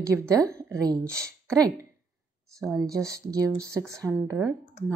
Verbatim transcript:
give the range, correct? So I'll just give six hundred.